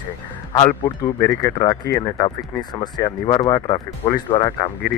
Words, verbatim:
છે. હાલ પૂરતું બેરિકેડ રાખી અને ટ્રાફિકની સમસ્યા નિવારવા ટ્રાફિક પોલીસ દ્વારા કામગીરી